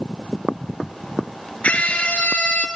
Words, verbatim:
(no speech)